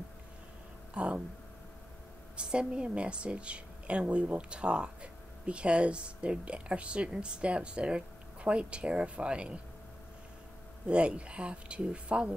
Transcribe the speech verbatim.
um, send me a message and we will talk, because there are certain steps that are quite terrifying that you have to follow